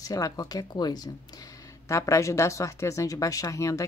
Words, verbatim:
sei lá, qualquer coisa, tá? Para ajudar a sua artesã de baixa renda